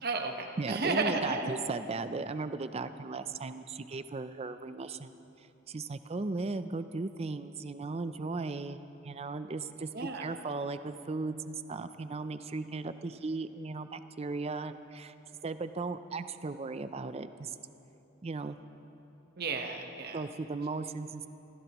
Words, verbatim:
Yeah, even the doctor said that, that I remember the doctor last time when she gave her her remission, she's like, "Go live, go do things, you know, enjoy, you know, just just be Yeah. careful, like, with foods and stuff, you know, make sure you get it up to heat and, you know, bacteria," and she said, "But don't extra worry about it, just, you know" "go Yeah, yeah. through the motions and s"